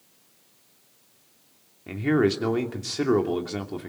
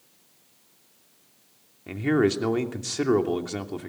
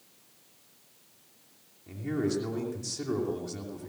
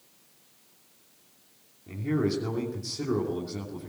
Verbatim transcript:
And here is no inconsiderable exemplification.